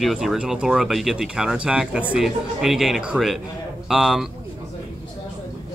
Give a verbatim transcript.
do with the original Thora, but you get the counterattack. That's the and you gain a crit. Um,